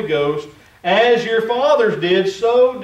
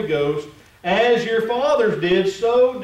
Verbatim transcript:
Ghost, as your fathers did, so